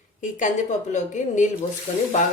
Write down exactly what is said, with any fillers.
ఈ కందిపప్పులోకి నీళ్ళు పోసుకొని బాగా